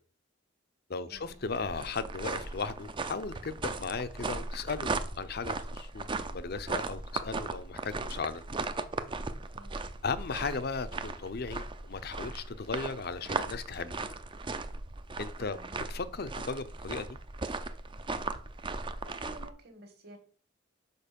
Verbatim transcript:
لو شُفت بقى حد واقف لوحده، حاول تبدأ معاه كده وتسأله عن حاجة تخصه في المدرسة أو تسأله لو محتاج مساعدة. أهم حاجة بقى تكون طبيعي وما تحاولش تتغيّر علشان الناس تحبك. أنت بتفكّر تجرّب الطريقة دي؟ اه ممكن بس يعني